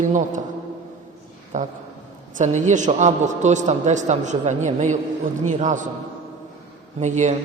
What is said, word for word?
спільнота. Так? Це не є, що або хтось там десь там живе. Ні, ми одні разом. Ми є